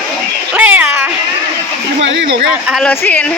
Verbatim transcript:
Lea. Gimana ini, oke? Halo, Sin.